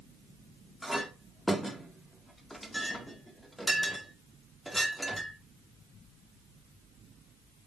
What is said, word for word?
(no speech)